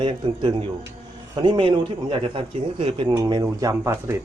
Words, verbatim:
ยังตึงๆอยู่ตอนนี้เมนูที่ผมอยากจะทำกินก็คือเป็นเมนูยำปลาสลิด